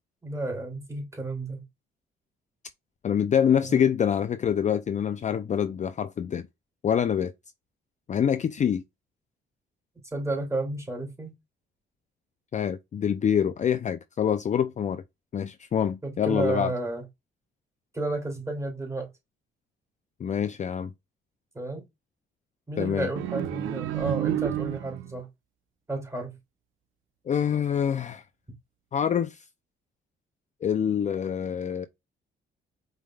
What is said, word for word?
لا يا عم في الكلام ده. انا متضايق من نفسي جدا على فكره دلوقتي ان انا مش عارف بلد بحرف الدال ولا نبات، مع ان اكيد فيه. تصدق انا كمان مش عارفه. مش عارف دلبيرو اي حاجه، خلاص غلب حماري. ماشي مش مهم، طب يلا اللي بعده. كده، كده انا كسبان يد دلوقتي. ماشي يا عم. تمام. مين اللي تمام. هيقول حاجة فيهم؟ اه انت هتقول لي حرف صح. هات حرف. أه... حرف ال